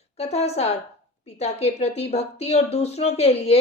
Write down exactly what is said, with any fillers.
कथा सार: पिता के प्रति भक्ति और दूसरों के लिए